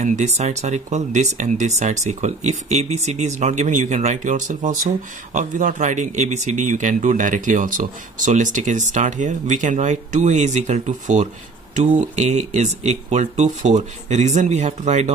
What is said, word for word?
and these sides are equal, this and this sides equal. If A B C D is not given, you can write yourself also, or without writing A B C D you can do directly also. So let's take a start here. We can write two A is equal to four. two A is equal to four. Reason we have to write down